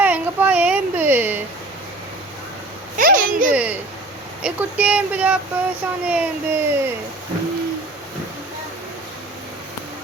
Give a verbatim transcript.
எங்கப்பா ஏம்பு ஏம்பு ஏ குட்டி ஏம்புடா பர்சான ஏம்பு